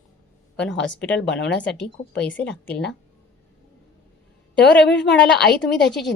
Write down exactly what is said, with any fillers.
पण हॉस्पिटल बनवण्यासाठी खूप पैसे लागतील ना. तेव्हा रमेश म्हणाला, आई तुम्ही त्याची चिंता